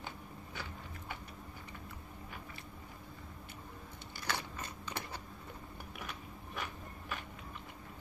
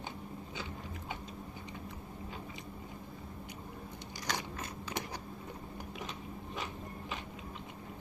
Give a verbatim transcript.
(no speech)